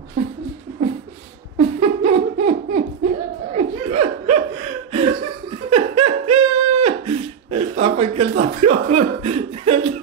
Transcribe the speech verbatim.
Ele tá, ele tá pior.